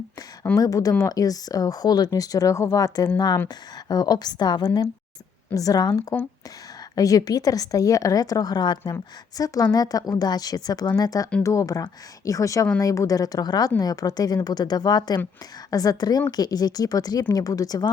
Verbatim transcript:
Ми будемо із холодністю реагувати на обставини зранку. Юпітер стає ретроградним. Це планета удачі, це планета добра. І хоча вона і буде ретроградною, проте він буде давати затримки, які потрібні будуть вам